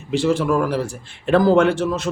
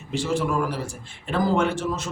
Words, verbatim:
বেশি বছর ওরা বলছে এটা মোবাইলের জন্য